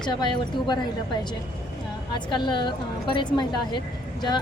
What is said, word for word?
च्या पायावरती उभं राहिलं पाहिजे. आजकाल बरेच महिला आहेत ज्या